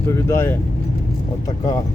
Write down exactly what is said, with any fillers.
Відповідає от така